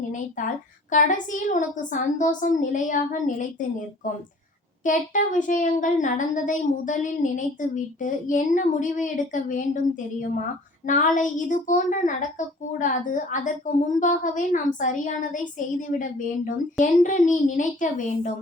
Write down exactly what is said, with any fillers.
நினைத்தால் கடைசியில் உனக்கு சந்தோஷம் நிலையாக நிலைத்து நிற்கும். கெட்ட விஷயங்கள் நடந்ததை முதலில் நினைத்து விட்டு என்ன முடிவு எடுக்க வேண்டும் தெரியுமா? நாளை இது போன்று நடக்க கூடாது, அதற்கு முன்பாகவே நாம் சரியானதை செய்துவிட வேண்டும் என்று நீ நினைக்க வேண்டும்.